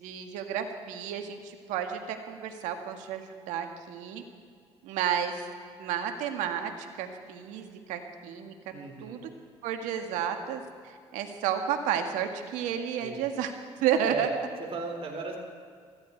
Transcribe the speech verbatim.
De geografia, a gente pode até conversar, eu posso te ajudar aqui, mas matemática, física, química, tudo que Uhum. for de exatas, é só o papai, sorte que ele é de exatas. É, você falando agora